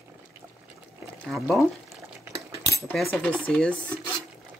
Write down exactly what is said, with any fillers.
Tá bom? Eu peço a vocês